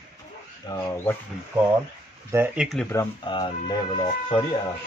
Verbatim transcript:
uh, what we call the equilibrium uh, level of sorry uh,